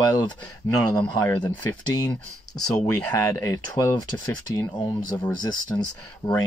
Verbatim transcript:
twelve, none of them higher than fifteen. So we had a twelve to fifteen ohms of resistance range